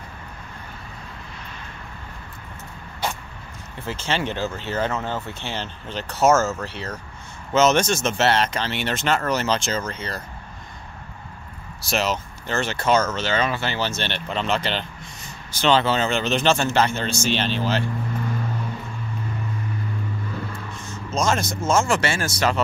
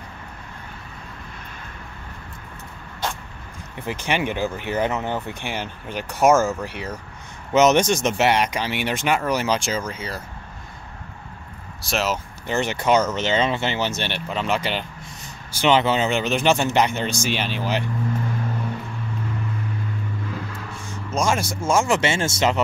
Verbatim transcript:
If we can get over here, I don't know if we can. There's a car over here. Well, this is the back. I mean, there's not really much over here. So, there's a car over there. I don't know if anyone's in it, but I'm not gonna, still not going over there, but there's nothing back there to see anyway. A lot of, a lot of abandoned stuff up